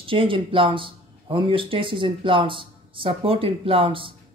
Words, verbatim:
change in plants, homeostasis in plants, support in plants,